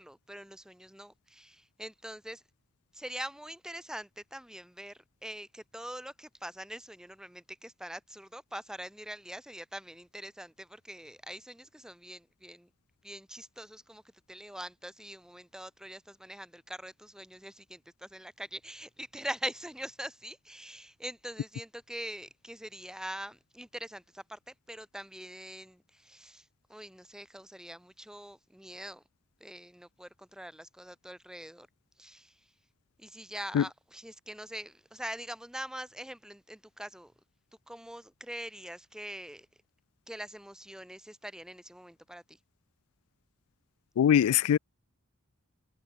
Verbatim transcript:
pero en los sueños no. Entonces, sería muy interesante también ver eh, que todo lo que pasa en el sueño normalmente que es tan absurdo pasará en mi realidad. Sería también interesante porque hay sueños que son bien, bien, bien chistosos, como que tú te levantas y de un momento a otro ya estás manejando el carro de tus sueños y al siguiente estás en la calle. Literal, hay sueños así. Entonces siento que, que sería interesante esa parte, pero también, uy, no sé, causaría mucho miedo eh, no poder controlar las cosas a tu alrededor. Y si ya, Mm, uy, es que no sé, o sea, digamos nada más, ejemplo, en, en tu caso, ¿tú cómo creerías que, que las emociones estarían en ese momento para ti? Uy, es que